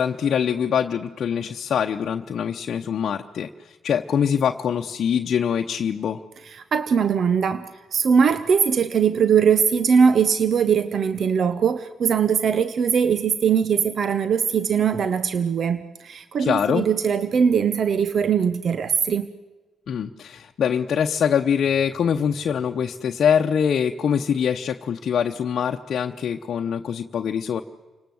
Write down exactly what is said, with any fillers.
Garantire all'equipaggio tutto il necessario durante una missione su Marte? Cioè, come si fa con ossigeno e cibo? Ottima domanda. Su Marte si cerca di produrre ossigeno e cibo direttamente in loco usando serre chiuse e sistemi che separano l'ossigeno dalla C O due. Così si Chiaro? riduce la dipendenza dai rifornimenti terrestri. Mh. Beh, mi interessa capire come funzionano queste serre e come si riesce a coltivare su Marte anche con così poche risorse.